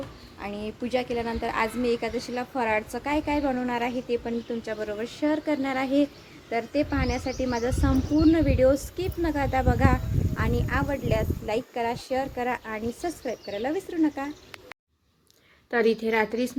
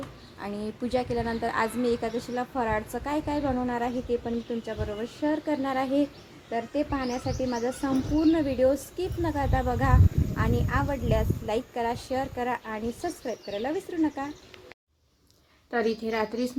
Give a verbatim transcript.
आणि पूजा केल्यानंतर आज मी एकादशीला फराळचं काय काय बनवणार आहे ते पण मी तुमच्याबरोबर शेअर करणार आहे। तर ते पाहण्यासाठी माझा संपूर्ण व्हिडिओ स्किप न करता बघा आणि आवडल्यास लाईक करा, शेअर करा आणि सबस्क्राईब करायला विसरू नका। तर इथे रात्रीच